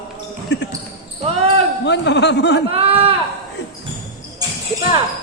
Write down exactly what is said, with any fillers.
Mon, baba, mon. Baba! Kita!